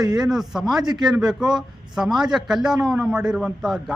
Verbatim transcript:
ಏನು ಸಮಾಜಕ್ಕೆ ಏನು ಬೇಕೋ ಸಮಾಜ ಕಲ್ಯಾಣವನ್ನು ಮಾಡಿರುವಂಥ